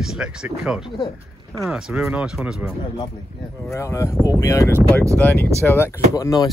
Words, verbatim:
Dyslexic cod. Yeah. Ah, it's a real nice one as well. Oh, lovely. Yeah. Well, we're out on a Orkney owner's boat today, and you can tell that because we've got a nice